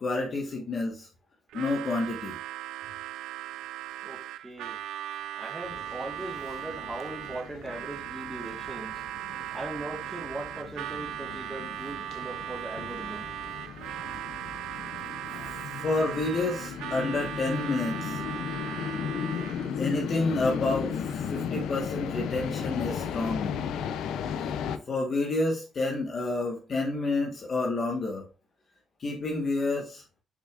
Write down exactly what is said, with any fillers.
Quality signals, no quantity. Okay. I have always wondered how important average bee deviation is. I am not sure what percentage is considered good enough for the algorithm. For videos under ten minutes, anything above fifty percent retention is strong. For videos ten, uh, ten minutes or longer, keeping viewers